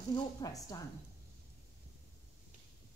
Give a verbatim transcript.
Naught press down.